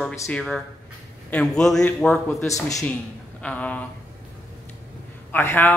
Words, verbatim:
receiver, and will it work with this machine? Uh, I have